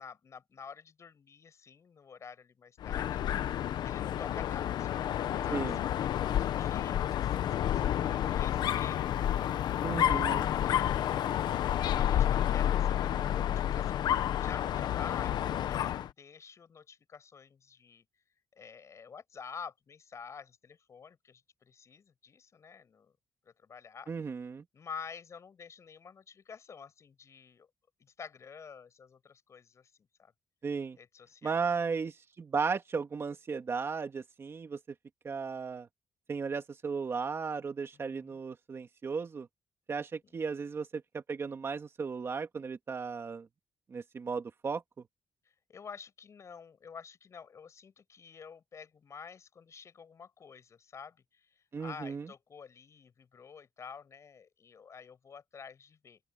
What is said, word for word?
Na na na hora de dormir, assim, no horário ali mais tarde, ele não toca nada, sabe. Sim. Mas assim, ele faz coisas que Uhum. realmente eu não quero receber notificação. Já no trabalho, eu deixo notificações de, eh, WhatsApp, mensagens, telefone, porque a gente precisa disso, né, no pra trabalhar, Uhum. mas eu não deixo nenhuma notificação, assim, de Instagram, essas outras coisas assim, sabe, Sim. rede social. Mas te bate alguma ansiedade, assim, você ficar sem olhar seu celular ou deixar ele Uhum. no silencioso? Você acha que às vezes você fica pegando mais no celular quando ele tá nesse modo foco? Eu acho que não, eu acho que não. Eu sinto que eu pego mais quando chega alguma coisa, sabe. Ai, Uhum. tocou ali, vibrou e tal, né, e eu aí eu vou atrás de ver.